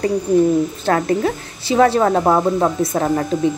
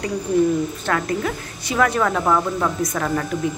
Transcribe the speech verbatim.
starting Shivaji వాళ్ళ బాబుని పంపిస్తారు అన్నట్టు బిగ్